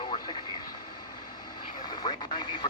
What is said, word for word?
Lower sixties. Chance of rain ninety percent.